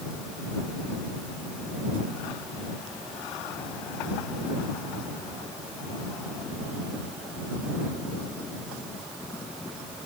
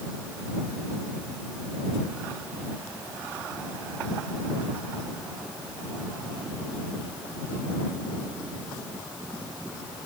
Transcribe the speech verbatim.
(no speech)